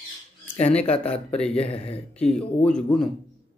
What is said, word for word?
कहने का तात्पर्य यह है कि ओज गुण